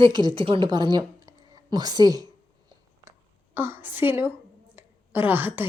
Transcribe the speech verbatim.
ഇരുത്തിക്കൊണ്ട് പറഞ്ഞു, മൊസി. ആ സിനു. റാഹത്തായി